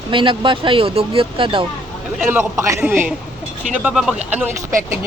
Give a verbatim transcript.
May nagba sa'yo, dugyot ka daw. Eh, wala naman akong pakialam eh. Sino ba ba mag, anong expected nyo?